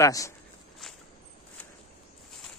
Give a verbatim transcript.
Flash.